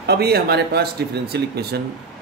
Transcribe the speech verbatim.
अब ये हमारे पास डिफरेंशियल इक्वेशन